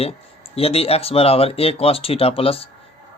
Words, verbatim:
यदि x बराबर ए cos theta plus